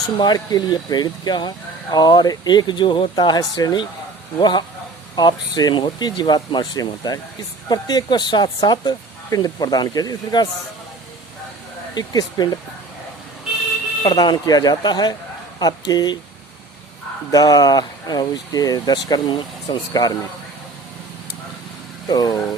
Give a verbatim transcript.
उस मार्ग के लिए प्रेरित किया है। और एक जो होता है श्रेणी, वह आप स्वयं होती है, जीवात्मा स्वयं होता है। इस प्रत्येक को साथ साथ पिंड प्रदान किया जाता है। इस प्रकार इक्कीस पिंड प्रदान किया जाता है आपके द उसके दशकर्म संस्कार में। तो